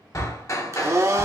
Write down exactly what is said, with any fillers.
(no speech)